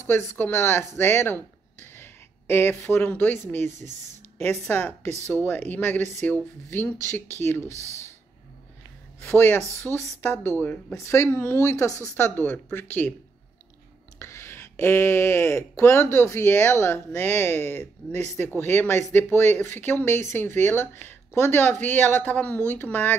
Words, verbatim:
coisas como elas eram, é, foram dois meses. Essa pessoa emagreceu vinte quilos. Foi assustador, mas foi muito assustador. Por quê? É, quando eu vi ela, né, nesse decorrer, mas depois eu fiquei um mês sem vê-la. Quando eu a vi, ela estava muito magra.